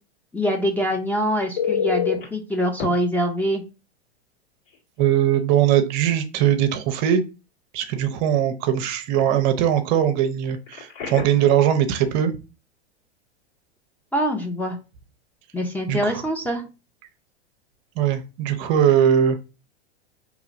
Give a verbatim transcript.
Il y a des gagnants? Est-ce qu'il y a des prix qui leur sont réservés? Euh, bon, on a juste euh, des trophées, parce que du coup, on- comme je suis en- amateur encore, on gagne, enfin, on gagne de l'argent, mais très peu. Ah, je vois. Mais c'est Du coup, intéressant ça. ouais, du coup, euh,